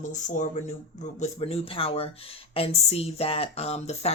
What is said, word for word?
move forward renew, with renewed power and see that um, the fact